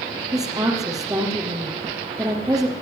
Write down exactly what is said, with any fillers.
His answer startled me, but I presently